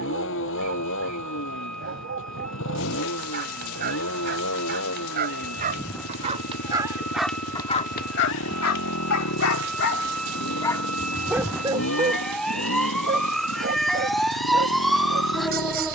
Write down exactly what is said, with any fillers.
(no speech)